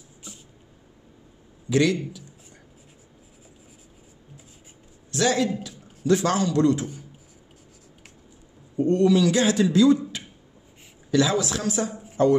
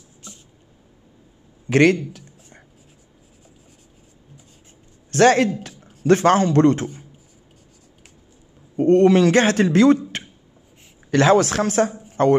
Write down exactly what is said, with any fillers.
جريد زائد ضيف معاهم بلوتو. ومن جهة البيوت الهوس خمسة أو